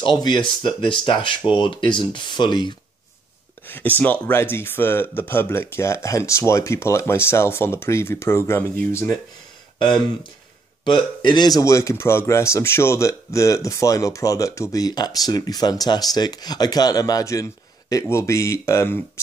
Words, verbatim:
It's obvious that this dashboard isn't fully, it's not ready for the public yet, hence why people like myself on the preview program are using it. Um, but it is a work in progress. I'm sure that the, the final product will be absolutely fantastic. I can't imagine it will be um,